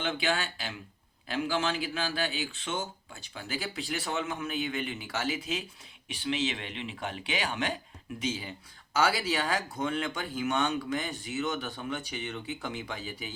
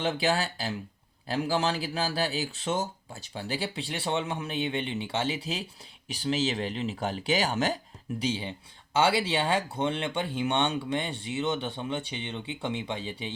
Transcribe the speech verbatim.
मतलब क्या है m, m का मान कितना आता है एक सौ पचपन। देखिए पिछले सवाल में हमने ये वैल्यू निकाली थी, इसमें ये वैल्यू निकाल के हमें दी है। आगे दिया है घोलने पर हिमांक में जीरो दशमलव छः जीरो की कमी पाई जाती है।